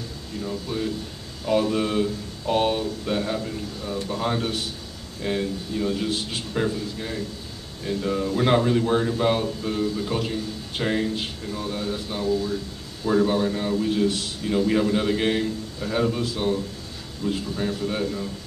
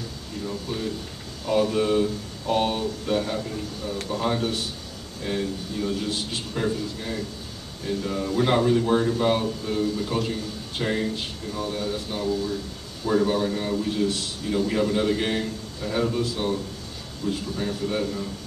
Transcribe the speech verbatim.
You know, put all the all that happened uh, behind us, and you know, just just prepare for this game. And uh, we're not really worried about the the coaching change and all that. That's not what we're worried about right now. We just, you know, we have another game ahead of us, so we're just preparing for that now.